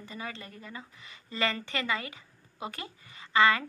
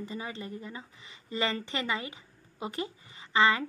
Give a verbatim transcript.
lanthanoid लगेगा ना, lanthanide, okay, and